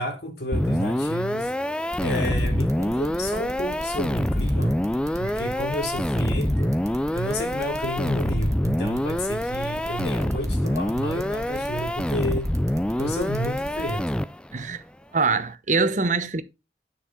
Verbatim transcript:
a cultura dos nativos é, me contou só um pouco sobre o clima, porque como eu sou friento, eu não sei como é o clima do Rio, então pode ser que eu tenha noite de tomar banho na cachoeira, porque eu sou muito friento. Ó, eu sou mais frio.